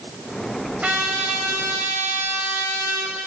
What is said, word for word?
(no speech)